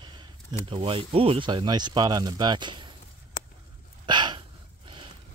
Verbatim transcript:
There's the white. Oh, just like a nice spot on the back.